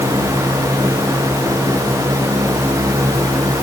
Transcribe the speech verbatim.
(no speech)